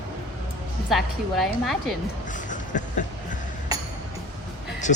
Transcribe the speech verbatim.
Exactly what I imagined. To